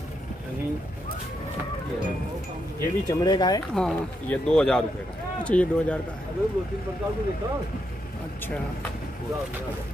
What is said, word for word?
ये भी चमड़े का है। हाँ, ये दो हजार रुपये का। अच्छा, ये दो हजार का है। अच्छा।